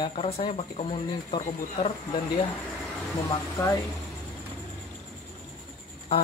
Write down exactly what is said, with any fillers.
Ya, karena saya pakai monitor komputer dan dia memakai